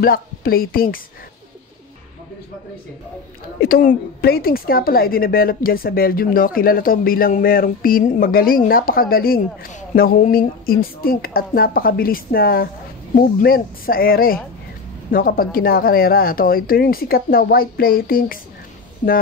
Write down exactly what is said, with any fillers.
block platings. Itong platings nga pala ay dinevelop dyan sa Belgium, no? Kilala to bilang merong pin, magaling, napakagaling na homing instinct at napakabilis na movement sa ere, no? Kapag kinakarera. Ito, ito yung sikat na white platings